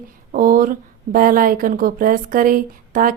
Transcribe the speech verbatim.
और bell icon को press करें ताकि